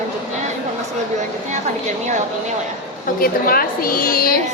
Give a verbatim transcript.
Selanjutnya, informasi lebih lanjutnya akan dikirimnya lewat email ya. Oke, terima kasih.